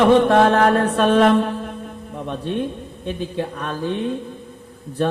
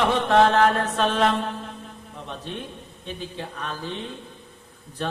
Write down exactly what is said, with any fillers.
সাল্লাল্লাহু তাআলা আলাইহি সাল্লাম। বাবাজি এদিকে আলী